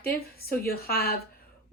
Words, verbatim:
So you have